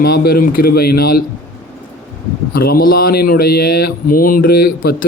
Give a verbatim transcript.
மாபெரும் கிருபையினால் ரமலானினுடைய மூன்று பத்து